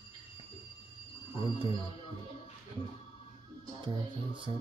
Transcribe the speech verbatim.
Thank you.